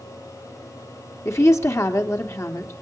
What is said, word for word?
If he is to have it, let him have it.